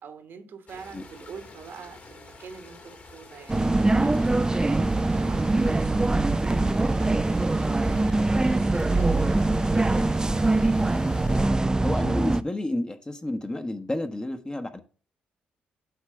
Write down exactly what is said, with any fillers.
أو إن أنتم فعلًا في الأُلفة بقى المكان اللي أنتم رُحتوه ده يعني؟ Now approaching U S one Export Lane Boulevard. Transfer forward. Route twenty-one. هو أنا بالنسبة لي إن إحساس الانتماء للبلد اللي أنا فيها بعد